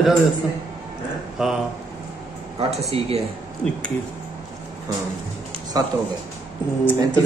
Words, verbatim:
हाँ आठ सी के इक्कीस हाँ सात हो गए।